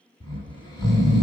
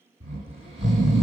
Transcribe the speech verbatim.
(no speech)